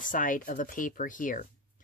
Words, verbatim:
side of the paper here.